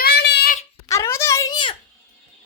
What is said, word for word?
അറുപത് കഴിഞ്ഞു.